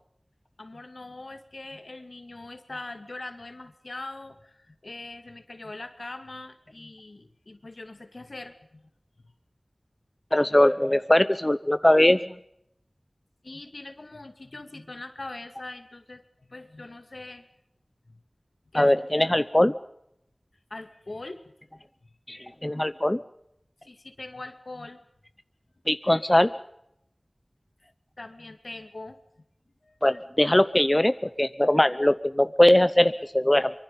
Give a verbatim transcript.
Amor, no, es que el niño está llorando demasiado, eh, se me cayó de la cama y, y pues yo no sé qué hacer. Pero se golpeó muy fuerte, se golpeó la cabeza. Sí, tiene como un chichoncito en la cabeza, entonces pues yo no sé qué A hacer. ver, ¿tienes alcohol? ¿Alcohol? ¿Tienes alcohol? Sí, sí tengo alcohol, ¿Y con sal? también tengo. Bueno, déjalo que llore porque es normal. Lo que no puedes hacer es que se duerma.